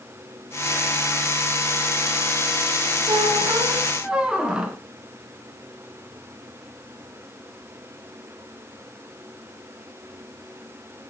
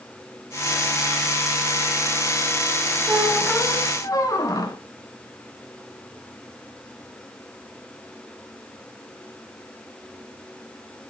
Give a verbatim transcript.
(no speech)